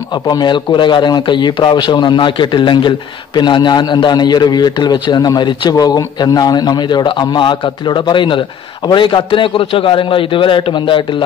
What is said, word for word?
അപ്പോൾ മേൽക്കൂര കാര്യങ്ങളൊക്കെ ഈ പ്രാവശ്യവും നന്നാക്കിയിട്ടില്ലെങ്കിൽ പിന്നെ ഞാൻ എന്താണ് ഈ ഒരു വീട്ടിൽ വെച്ച് തന്നെ മരിച്ചു പോകും എന്നാണ് നമിതയുടെ അമ്മ ആ കത്തിലൂടെ പറയുന്നത്. അപ്പോൾ ഈ കത്തിനെ കുറിച്ചോ കാര്യങ്ങളോ ഇതുവരെയായിട്ടും എന്തായിട്ടില്ല